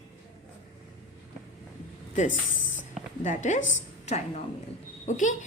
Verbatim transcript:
this, that is trinomial. Okay,